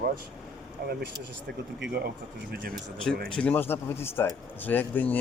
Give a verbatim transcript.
ale myślę, że z tego drugiego auta też będziemy zadowoleni. Czyli, czyli można powiedzieć tak, że jakby nie